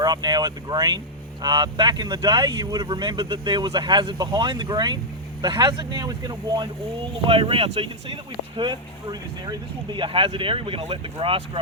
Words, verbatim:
We're up now at the green. Uh, back in the day, you would have remembered that there was a hazard behind the green. The hazard now is going to wind all the way around. So you can see that we've turfed through this area. This will be a hazard area. We're going to let the grass grow